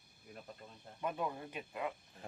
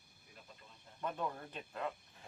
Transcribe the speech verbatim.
Hindi na patungan sa... Patungan, get out.